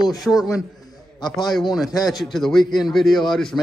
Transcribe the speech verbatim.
little short one. I probably won't attach it to the weekend video. I just